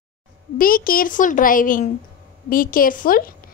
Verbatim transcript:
Be careful driving. Be careful